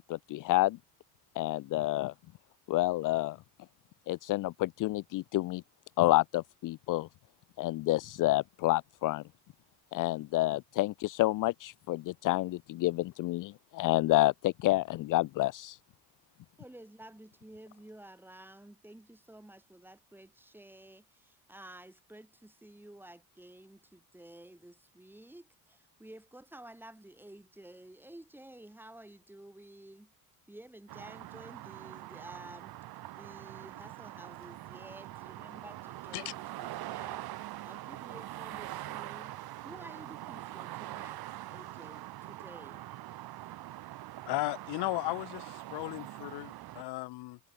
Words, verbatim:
what we had, and uh, well, uh, it's an opportunity to meet a lot of people in this uh, platform. And uh, thank you so much for the time that you given to me. And uh, take care and God bless. Always lovely to have you around. Thank you so much for that great share. Uh, it's great to see you again today, this week. We have got our lovely A J. A J, how are you doing? We haven't joined joined the, the, um, the hustle houses yet. Remember to join. I'll give you a follow again. Who are you looking for tonight, A J, today? Uh, you know, I was just scrolling through um,